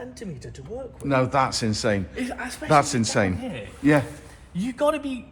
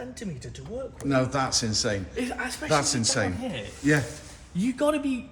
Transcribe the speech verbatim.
centimetre to work with. No, that's insane. It's, especially that's insane. Down here. Yeah. You got to be